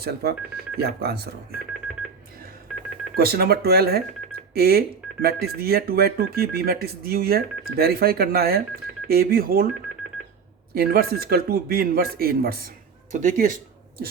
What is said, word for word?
Alpha, ये आपका answer हो गया। क्वेश्चन नंबर ट्वेल्व है, ए मैट्रिक्स दी है टू बाई टू की, बी मैट्रिक्स दी हुई है, वेरीफाई करना है A B whole inverse is equal to be inverse A inverse. तो देखिए